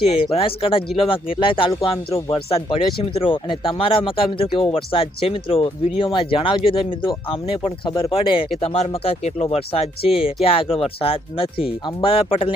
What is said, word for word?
છે બનાસકાંઠા જિલ્લામાં કેટલાય તાલુકામાં મિત્રો વરસાદ પડ્યો છે મિત્રો, અને તમારા મકા મિત્રો કેવો વરસાદ છે મિત્રો વિડીયોમાં જણાવજો તો મિત્રો અમને પણ ખબર પડે કે તમારા મકા કેટલો વરસાદ છે, ક્યાં આગળ વરસાદ નથી। અંબાલાલ પટેલ